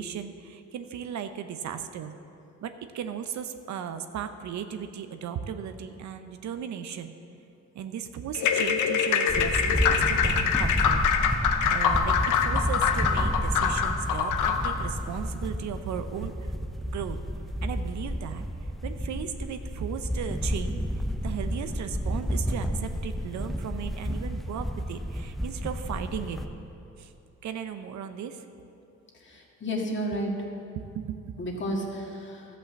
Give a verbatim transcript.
can feel like a disaster, but it can also uh, spark creativity, adaptability, and determination. And this forced change teaches us faster than comfort. Uh, like it forces us to make decisions, adopt, and take responsibility of our own growth. And I believe that when faced with forced uh, change, the healthiest response is to accept it, learn from it, and even work with it instead of fighting it. Can I know more on this? Yes, you're right. Because